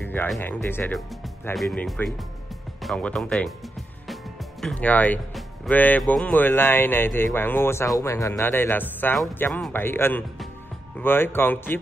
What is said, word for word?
gửi hãng thì sẽ được lại pin miễn phí, không có tốn tiền. Rồi V bốn mươi Lite này thì các bạn mua sở hữu màn hình ở đây là sáu chấm bảy inch với con chip